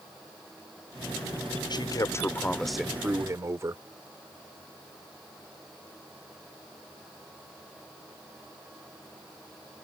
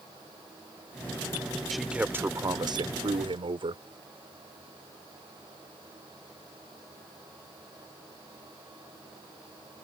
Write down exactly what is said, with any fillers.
She kept her promise and threw him over.